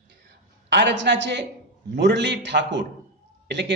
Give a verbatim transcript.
આ રચના છે મુરલી ઠાકુર એટલે કે